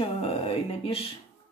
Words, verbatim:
Şöyle bir